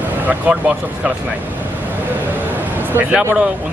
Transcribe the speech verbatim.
record box office കളക്ഷനായി എല്ലാ പടവും